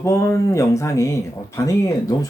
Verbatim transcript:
이번 영상이 반응이 너무